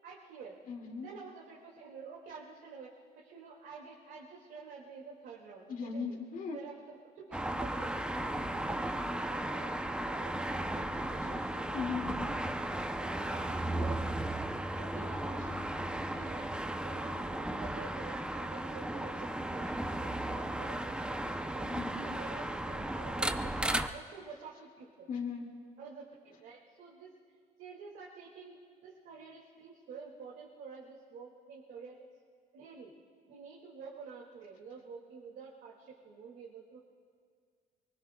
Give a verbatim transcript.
I fear. Then I was afraid for second round. Okay, I'll just run away. But you know, I did. I just ran at the, in the third round. Suddenly, when I was supposed to pick up the ball, also were talk with people. I was afraid, right? So this changes are taking this career is feeling so important for us. This working career, it's really we need to work on our career. Without working, without hardship, we won't be able to